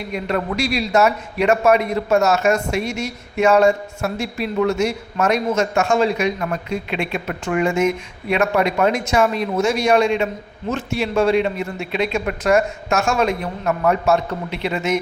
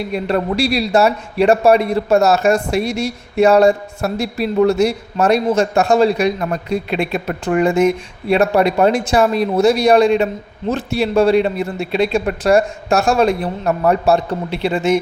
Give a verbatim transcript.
என்ற முடிவில்தான் எடப்பாடி இருப்பதாக செய்தியாளர் சந்திப்பின் பொழுது மறைமுக தகவல்கள் நமக்கு கிடைக்கப்பெற்றுள்ளது. எடப்பாடி பழனிசாமியின் உதவியாளரிடம் மூர்த்தி என்பவரிடம் இருந்து கிடைக்கப்பெற்ற தகவலையும் நம்மால் பார்க்க முடிகிறது.